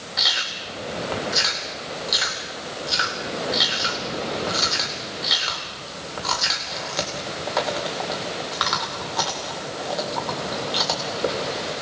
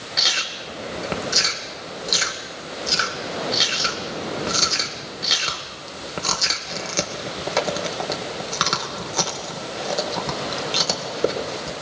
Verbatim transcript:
(no speech)